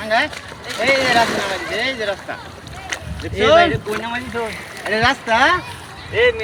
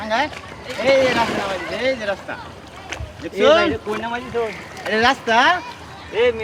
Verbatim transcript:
এই যে রাস্তা নামাই দিতে, এই যে রাস্তা। এই কোন নামাই দিছো? আরে রাস্তা এই